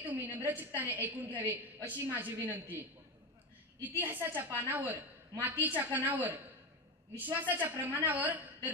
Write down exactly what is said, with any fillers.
तुम्ही नम्रचित्ताने ऐकून घ्यावे अशी माझी विनंती. इतिहासाच्या पानावर, मातीच्या कणावर, विश्वासाच्या प्रमाणावर तर